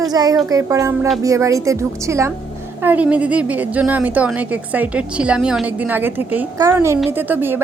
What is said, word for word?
তো যাই হোক, এরপর আমরা বিয়েবাড়িতে ঢুকছিলাম। আর রিমি দিদির বিয়ের জন্য আমি তো অনেক এক্সাইটেড ছিলামই অনেক দিন আগে থেকেই, কারণ এমনিতে তো বিয়ে